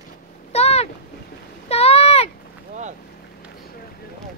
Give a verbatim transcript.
Third! Third! What?